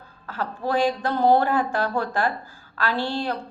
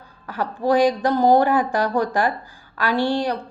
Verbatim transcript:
हा पोहे एकदम मऊ राहता होतात आणि